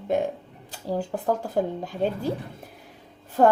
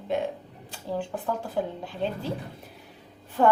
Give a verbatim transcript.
يعني مش بستلطف الحاجات دي. ف